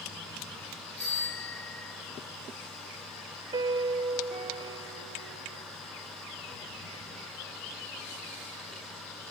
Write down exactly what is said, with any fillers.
(no speech)